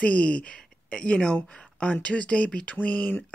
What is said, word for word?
the, you know, on Tuesday between